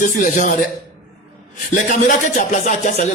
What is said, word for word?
Je suis les gens. Les caméras que tu as placées à Tiasalé